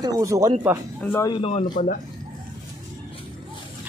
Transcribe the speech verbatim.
Usukan pa. Ang layo ng ano pala.